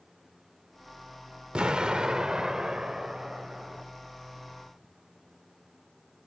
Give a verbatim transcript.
(no speech)